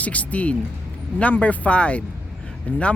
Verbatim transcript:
sixteen. Number five. Number